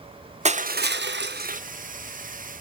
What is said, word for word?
(no speech)